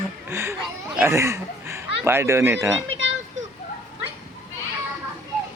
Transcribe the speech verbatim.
अरे bye donate. हां